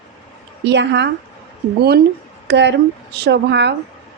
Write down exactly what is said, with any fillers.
यहाँ गुण, कर्म, स्वभाव,